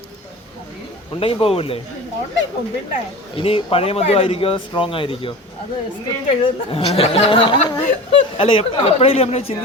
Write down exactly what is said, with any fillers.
ഉണ്ടെങ്കിൽ പോവില്ലേ? ഇനി പഴയ മധു ആയിരിക്കോ സ്ട്രോങ് ആയിരിക്കോ? അല്ല എപ്പോഴെങ്കിലും